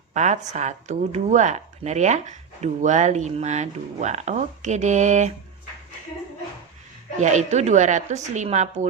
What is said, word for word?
empat satu dua. Benar ya? dua lima dua. Oke deh. Yaitu dua ratus lima puluh